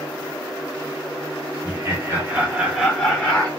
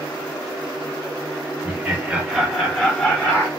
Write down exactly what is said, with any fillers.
(no speech)